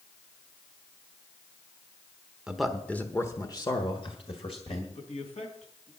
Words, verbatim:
A button isn't worth much sorrow after the first pain. But the effect